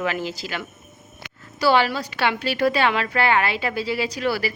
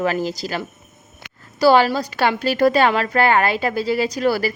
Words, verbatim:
বানিয়েছিলাম। তো almost complete হতে আমার প্রায় আড়াইটা বেজে গেছিলো। ওদের